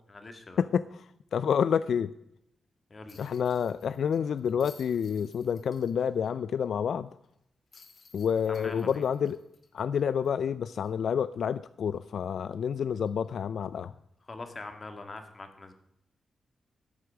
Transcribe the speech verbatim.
معلش بقى. طب اقول لك ايه، يقول لي. احنا احنا ننزل دلوقتي، اسمه ده، نكمل لعب يا عم كده مع بعض. يا عم و- يلا وبرضه بينا. عندي عندي لعبة بقى ايه، بس عن اللعيبة، لعيبة الكورة، فننزل نظبطها يا عم على القهوة. خلاص يا عم يلا، انا هقفل معاك ونازل.